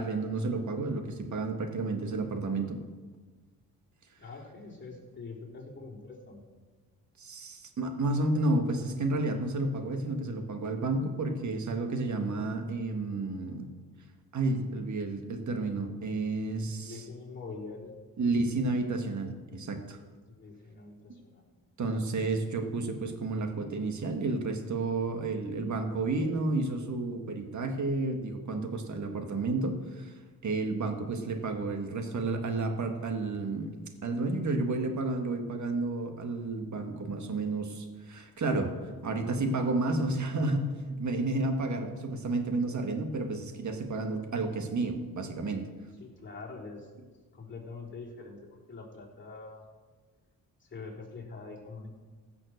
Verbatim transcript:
no se lo pago, lo que estoy pagando prácticamente es el apartamento. Ah, ok, eso es, eh, fue casi como un préstamo. Ma- Más o menos, no, pues es que en realidad no se lo pago a él, sino que se lo pago al banco porque es algo que se llama, em, ay, olvidé el, el término, es Leasing inmobiliario, leasing habitacional, exacto. leasing habitacional. Entonces yo puse pues como la cuota inicial y el resto, el, el banco vino, hizo su peritaje, dijo cuánto costaba el apartamento. El banco pues le pagó el resto al, al, apar- al- al dueño. Yo, yo voy le pagando, voy pagando al banco más o menos. Claro, ahorita sí pago más, o sea, me vine a pagar supuestamente menos arriendo, pero pues es que ya estoy pagando algo que es mío, básicamente. Sí, claro, ya es, es completamente diferente porque la plata se ve reflejada ahí como un equity.